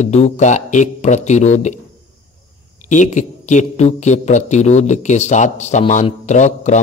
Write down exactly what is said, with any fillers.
दो का एक प्रतिरोध एक के टू के प्रतिरोध के साथ समांतर क्रम